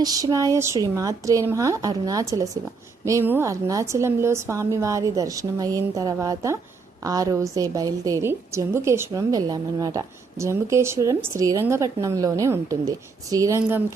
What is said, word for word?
శివాయ శ్రీమాత్రే నమః. అరుణాచల శివ. మేము అరుణాచలంలో స్వామివారి దర్శనం అయిన తర్వాత ఆ రోజే బయలుదేరి జంబుకేశ్వరం వెళ్ళామన్నమాట. జంబుకేశ్వరం శ్రీరంగపట్నంలోనే ఉంటుంది. శ్రీరంగం